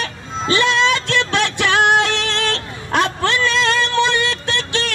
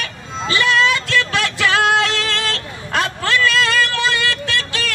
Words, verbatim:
लाज बचाई अपने